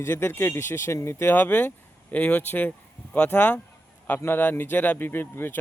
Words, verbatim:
নিজেদেরকে ডিসিশন নিতে হবে, এই হচ্ছে কথা। আপনারা নিজেরা বিবেক বিবেচনা